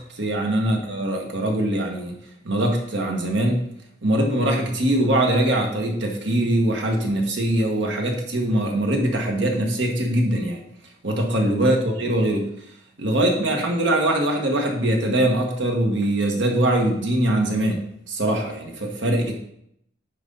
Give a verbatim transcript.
يعني انا كر- كرجل يعني نضجت عن زمان، ومريت بمراحل كتير، وبقعد اراجع على طريقه تفكيري وحالتي النفسيه وحاجات كتير، ومر- مريت بتحديات نفسيه كتير جدا يعني، وتقلبات وغيره وغيره، لغايه ما الحمد لله يعني واحده واحده الواحد بيتدين اكتر وبيزداد وعيه الديني عن زمان الصراحه، يعني ف- فرق